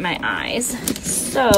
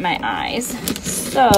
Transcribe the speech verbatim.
my eyes. So